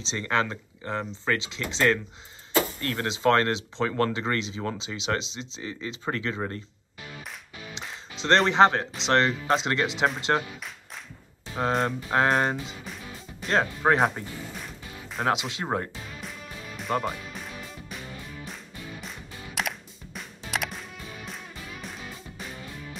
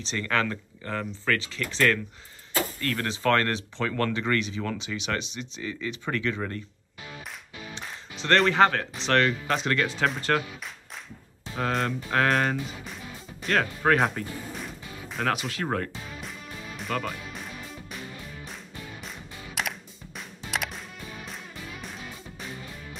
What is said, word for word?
heating, and the um, fridge kicks in even as fine as zero point one degrees if you want to. So it's it's it's pretty good, really. So there we have it. So that's going to get to temperature, um, and yeah, very happy. And that's all she wrote. Bye bye.